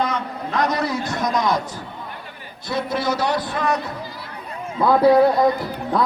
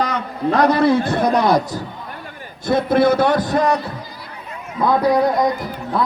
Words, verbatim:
নাগরিক সমাজ। সুপ্রিয় দর্শক, মাঠের এক